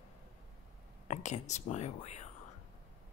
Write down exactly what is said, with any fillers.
against my will.